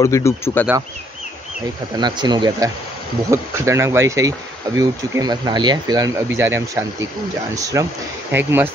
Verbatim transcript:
और भी डूब चुका था भाई, खतरनाक सीन हो गया था, बहुत खतरनाक बारिश आई। अभी उठ चुके हैं, मस्त नहा लिया है। फिलहाल अभी जा रहे हैं हम शांति कुंज आश्रम, है एक मस्त